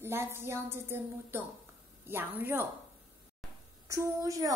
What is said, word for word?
La viande de mouton, 羊肉。猪肉